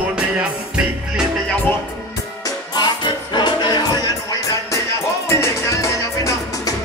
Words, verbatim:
Market